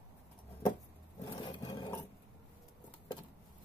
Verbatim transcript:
(no speech)